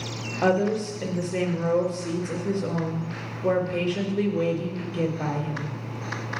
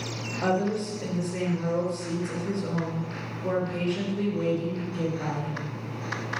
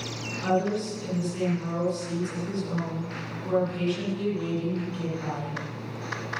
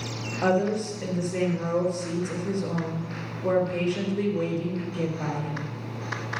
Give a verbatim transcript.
Others, in the same row of seats of his own, were impatiently waiting to get by him.